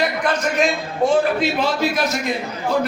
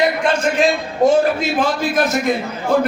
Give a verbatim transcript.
कर सके और अपनी बात भी कर सके और